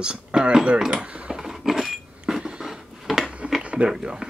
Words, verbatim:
All right, there we go. There we go.